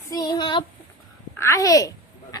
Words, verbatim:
सिंह आहे